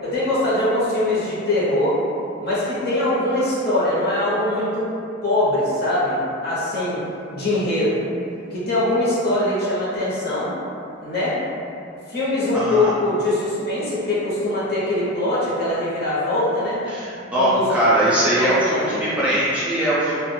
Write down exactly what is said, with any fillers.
Eu tenho gostado de alguns filmes de terror, mas que tem alguma história, não é algo muito pobre, sabe? Assim, de enredo. Que tem alguma história que chama atenção, né? Filmes um Aham. pouco de suspense, porque costuma ter aquele plot, aquela reviravolta, né? Como Não, os cara, esse aí é um filme que me prende, é um filme